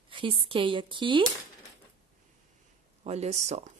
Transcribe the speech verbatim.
Risquei aqui. Olha só.